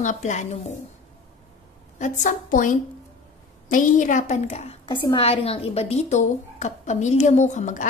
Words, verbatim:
mga plano mo. At some point, nahihirapan ka. Kasi maaaring ang iba dito, kapamilya mo, kamag-anak,